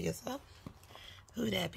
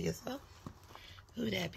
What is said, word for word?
Who that be?